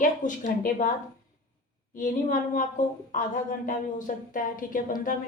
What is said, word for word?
या कुछ घंटे बाद, ये नहीं मालूम आपको, आधा घंटा भी हो सकता है, ठीक है, पंद्रह मिनट